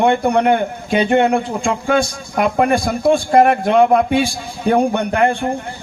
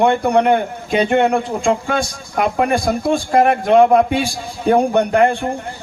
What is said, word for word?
હોય તો મને કહેજો, એનો ચોક્કસ આપણને સંતોષકારક જવાબ આપીશ. એ હું બંધાયો છું.